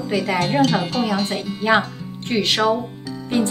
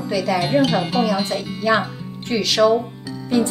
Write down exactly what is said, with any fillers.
对待任何供养者一样拒收。